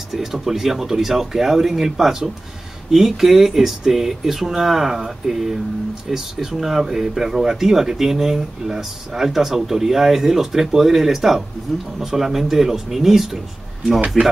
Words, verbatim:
este, estos policías motorizados que abren el paso y que este, es una, eh, es, es una eh, prerrogativa que tienen las altas autoridades de los tres poderes del Estado, uh-huh. ¿no? No solamente de los ministros. No,